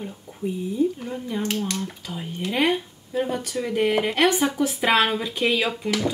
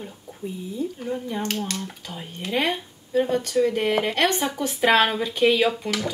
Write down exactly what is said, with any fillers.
Eccolo qui, lo andiamo a togliere. Ve lo faccio vedere. È un sacco strano perché io appunto